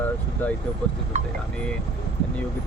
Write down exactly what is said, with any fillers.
सुद्धा इथे उपस्थित होते आणि त्यांनी योग्य